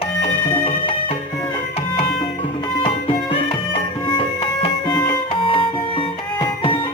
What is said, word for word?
(no speech)